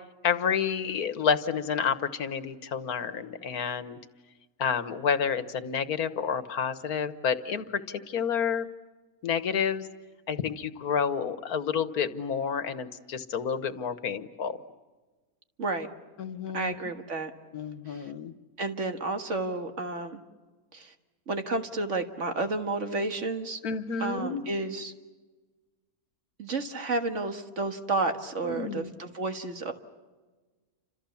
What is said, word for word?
every lesson is an opportunity to learn, and um, whether it's a negative or a positive, but in particular, negatives, I think you grow a little bit more and it's just a little bit more painful. Right. I Mhm. agree with that. Mhm. And then also, um, when it comes to like my other motivations, um, Mhm. is just having those those thoughts or the Mm. the voices